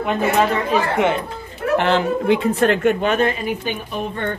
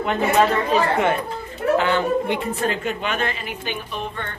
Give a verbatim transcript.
when the weather is good. Um, we consider good weather anything over